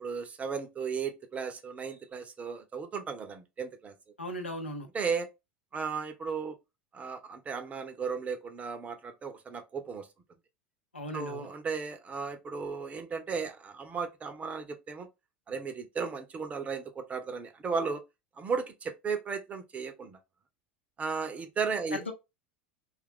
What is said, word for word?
ఇప్పుడు seventh, eighth class, ninth class చదువుతుంటాం గదండీ! Tenth class. అవునండి. అవునవును. అంటే ఆహ్, ఇప్పుడు ఆహ్, అంటే అన్న అని గౌరవం లేకుండా మాట్లాడితే ఒకసారి నాకు కోపం వస్తుంటుంది. సో, అవునండి. అవును. అంటే ఆహ్, ఇప్పుడు ఏంటంటే అమ్మకి అమ్మ, నాన్నకి చెప్తేమో, "అరే! మీరిద్దరూ మంచిగుండాలిరా ఎందుకు కొట్లాడతారని." అంటే వాళ్ళు తమ్ముడికి చెప్పే ప్రయత్నం చేయకుండా ఆహ్, ఇద్దరే ఇ ఎంతో